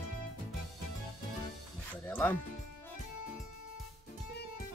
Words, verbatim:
Farela.